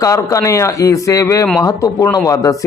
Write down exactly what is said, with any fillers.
ಕಾರ್ಖಾನೆಯ ಈ ಸೇವೆ ಮಹತ್ವಪೂರ್ಣವಾದ